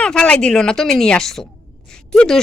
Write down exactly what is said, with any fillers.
ফালাই দিল না, তুমি নিয়ে আসছো। কি দোষ